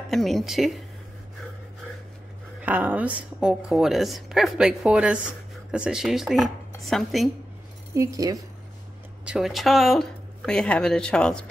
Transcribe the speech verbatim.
them into halves or quarters, preferably quarters, because it's usually something you give to a child or you have at a child's